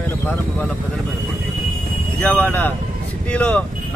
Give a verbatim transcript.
భారం ఇవాళ ప్రజల మీద పడుతుంది. విజయవాడ సిటీలో